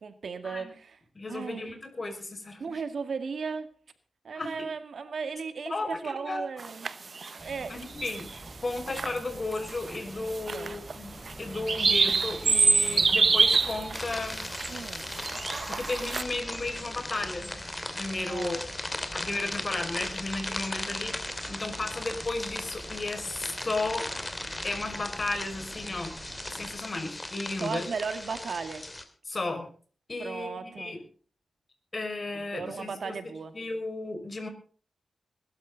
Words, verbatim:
com tenda. Resolveria muita coisa, sinceramente. Não resolveria. É, mas, mas ele, esse oh, pessoal é, é... Enfim, conta a história do Gojo e do, e do Geto e depois conta hum. porque termina no meio, no meio de uma batalha. Primeiro, a primeira temporada, né? Termina naquele momento ali. Então passa depois disso e é só é umas batalhas assim, ó, sensacionais. Lindas. Só as melhores batalhas. Só. E, Pronto. E, É, uma batalha boa. De